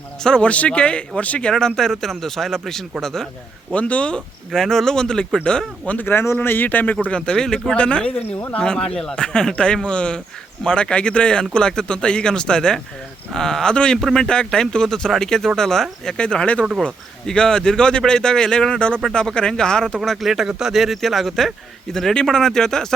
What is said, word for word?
Sir ವರ್ಷಕ್ಕೆ ವರ್ಷಕ್ಕೆ ಎರಡು ಹಂತ ಇರುತ್ತೆ ನಮ್ಮದು ಸಾಯಿಲ್ ಅಪ್ಲಿಕೇಶನ್ ಕೊಡೋದು. ಒಂದು ಗ್ರ್ಯಾನ್ಯುವಲ್ಲು, ಒಂದು ಲಿಕ್ವಿಡ್. ಒಂದು ಗ್ರ್ಯಾನ್ಯುವಲ್ನ ಈ ಟೈಮಿಗೆ ಕೊಡ್ಕೊಂತೀವಿ, ಲಿಕ್ವಿಡನ್ನು ಟೈಮ್ ಮಾಡೋಕ್ಕಾಗಿದ್ದರೆ ಅನುಕೂಲ ಆಗ್ತಿತ್ತು ಅಂತ ಈಗ ಅನ್ನಿಸ್ತಾ ಇದೆ. ಆದರೂ ಇಂಪ್ರೂವ್ಮೆಂಟ್ ಆಗಿ ಟೈಮ್ ತೊಗೊತದೆ ಸರ್. ಅಡಿಕೆ ತೋಟ ಅಲ್ಲ, ಯಾಕಂದ್ರೆ ಹಳೆ ತೋಟಗಳು ಈಗ ದೀರ್ಘಾವಧಿ ಬೆಳೆ ಇದ್ದಾಗ ಎಲೆಗಳನ್ನ ಡೆವಲಪ್ಮೆಂಟ್ ಆಗ್ಬೇಕಾದ್ರೆ ಹೆಂಗೆ ಆಹಾರ ತೊಗೊಳಕ್ಕೆ ಲೇಟ್ ಆಗುತ್ತೋ ಅದೇ ರೀತಿಯಲ್ಲಿ ಆಗುತ್ತೆ. ಇದನ್ನು ರೆಡಿ ಮಾಡೋಣ ಅಂತ ಹೇಳ್ತಾ